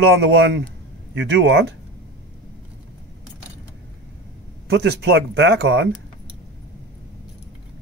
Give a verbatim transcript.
on the one you do want. Put this plug back on.